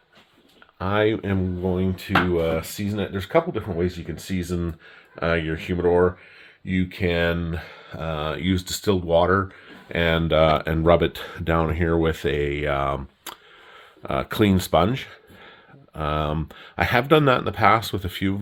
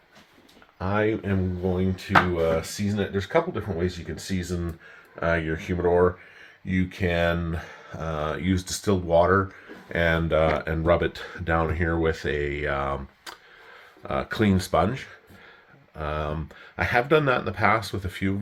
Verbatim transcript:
I am going to uh, season it. There's a couple different ways you can season uh, your humidor. You can uh, use distilled water and uh, and rub it down here with a, um, a clean sponge. Um, I have done that in the past with a few